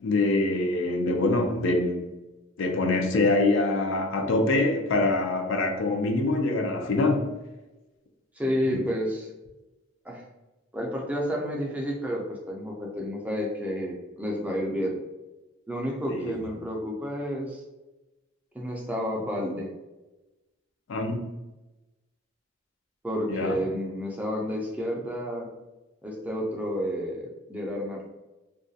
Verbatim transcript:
de, de, bueno, de, de ponerse ahí a, a tope para, para como mínimo llegar a la final. Sí, pues ah, el partido va a estar muy difícil, pero pues tengo fe, tengo fe de que les va a ir bien. Lo único que me Sí. preocupa es que no estaba Balde, Ah, porque ya. en esa banda izquierda, este otro, eh, Gerard Martín.